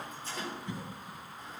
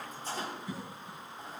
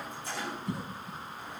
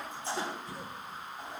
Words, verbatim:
(no speech)